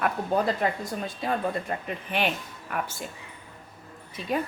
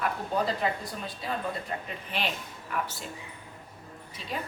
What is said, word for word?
आपको बहुत अट्रैक्टिव समझते हैं और बहुत अट्रैक्टेड हैं आपसे, ठीक है।